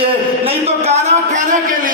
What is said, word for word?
नहीं तो गाना कहने के लिए